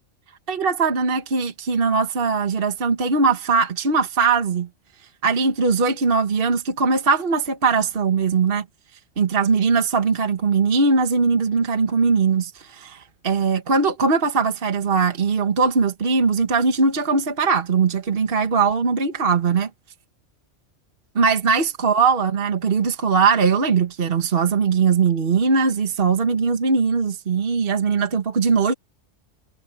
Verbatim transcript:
É engraçado, né, que, que na nossa geração tem uma fa... tinha uma fase ali entre os oito e nove anos que começava uma separação mesmo, né? Entre as meninas só brincarem com meninas e meninos brincarem com meninos. É, quando, como eu passava as férias lá e iam todos meus primos, então a gente não tinha como separar, todo mundo tinha que brincar igual ou não brincava, né? Mas na escola, né, no período escolar, aí eu lembro que eram só as amiguinhas meninas e só os amiguinhos meninos, assim, e as meninas têm um pouco de nojo.